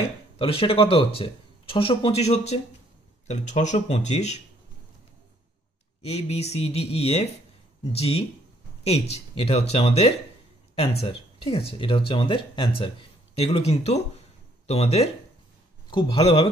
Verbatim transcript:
তাহলে সেটা কত হচ্ছে ছশো পঁচিশ হচ্ছে তাহলে ছশো পঁচিশ A B C D E F G H এটা হচ্ছে আমাদের অ্যান্সার ঠিক আছে এটা হচ্ছে আমাদের অ্যান্সার এগুলো কিন্তু তোমাদের খুব ভালোভাবে